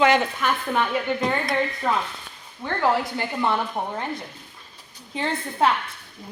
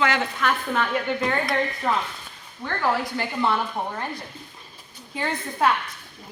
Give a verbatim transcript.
I haven't passed them out yet. They're very, very strong. We're going to make a monopolar engine. Here's the fact.